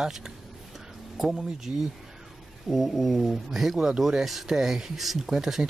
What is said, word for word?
prática como medir o, o regulador S T R cinquenta cento